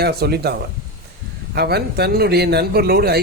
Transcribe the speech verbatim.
சொல்லிட்டான். அவன் அவன் தன்னுடைய நண்பர்களோடு